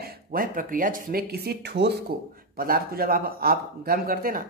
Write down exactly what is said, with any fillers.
वह प्रक्रिया जिसमें किसी ठोस को पदार्थ को जब आप आप गर्म करते ना